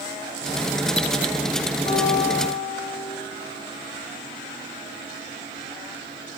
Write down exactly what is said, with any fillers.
(no speech)